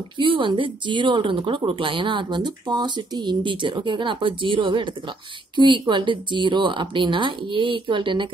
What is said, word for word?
q வந்து zero ல இருந்து கூட கொடுக்கலாம் ஏனா அது வந்து பாசிட்டிவ் இன்டிஜர் ஓகேங்களா அப்ப zero வே எடுத்துக்கிறோம் q equal to zero அப்படினா a equal to என்ன